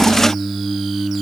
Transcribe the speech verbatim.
(no speech)